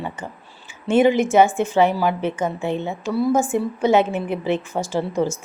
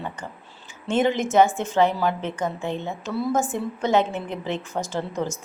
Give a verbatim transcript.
ಪಾನಕ. ನೀರುಳ್ಳಿ ಜಾಸ್ತಿ ಫ್ರೈ ಮಾಡಬೇಕಂತ ಇಲ್ಲ, ತುಂಬ ಸಿಂಪಲ್ಲಾಗಿ ನಿಮಗೆ ಬ್ರೇಕ್ಫಾಸ್ಟ್ ಅನ್ನು ತೋರಿಸ್ತೀನಿ.